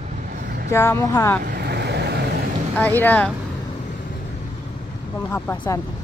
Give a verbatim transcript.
Ya vamos a, a ir a... Vamos a pasar.